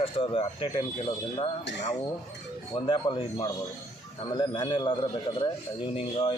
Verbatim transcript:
ಅಷ್ಟು at A time ಕೇಳೋದ್ರಿಂದ ನಾವು ಒಂದು ಆ್ಯಪಲ್ಲಿ ಇದು ಮಾಡ್ಬೋದು. ಆಮೇಲೆ ಮ್ಯಾನ್ಯಲ್ ಆದರೆ ಬೇಕಾದರೆ ಈವ್ನಿಂಗ್